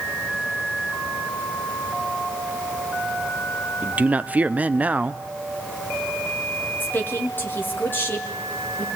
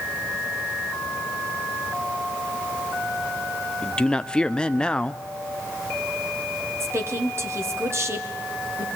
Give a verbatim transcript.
We do not fear men now. Speaking to his good ship,